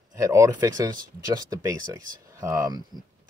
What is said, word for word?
Had all the fixings, just the basics. Um,